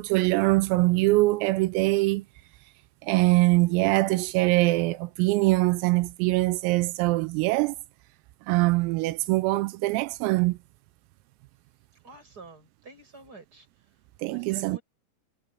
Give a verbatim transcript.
to learn from you every day, and yeah, to share uh, opinions and experiences. So yes, um, let's move on to the next one. Awesome. Thank you so much. Thank Let's you so much. definitely